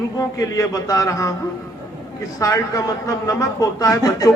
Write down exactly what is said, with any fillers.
बुजुर्गों के लिए बता रहा हूँ कि साल्ट का मतलब नमक होता है। बच्चों